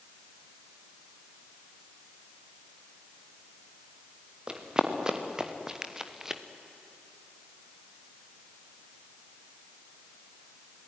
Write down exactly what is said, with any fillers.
(no speech)